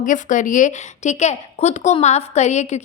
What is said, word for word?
give करिए, ठीक है, खुद को माफ़ करिए, क्योंकि